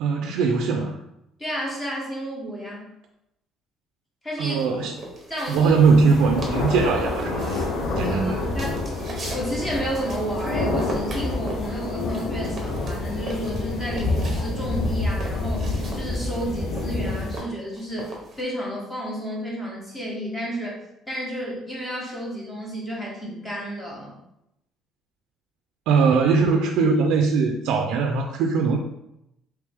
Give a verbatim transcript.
呃，这是个游戏吗？对啊，是啊，星露谷呀，它是一个呃，在我好像没有听说过，你能介绍一下吗？这个简单的。嗯，它我其实也没有怎么玩儿哎，我只是听我朋友跟朋友圈常玩的，就是说就是在里面就是种地啊，然后就是收集资源啊，就是觉得就是非常的放松，非常的惬意，但是但是就是因为要收集东西，就还挺干的。呃，就是是不是有点类似于早年的什么 Q Q 农